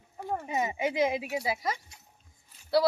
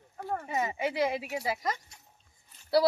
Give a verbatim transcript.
হ্যাঁ এই যে এদিকে দেখা।